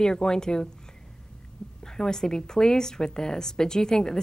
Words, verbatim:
You're going to, I don't want to say be pleased with this, but do you think that this